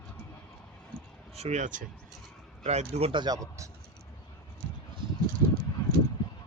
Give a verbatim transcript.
শুয়ে আছে প্রায় দু ঘন্টা যাবত।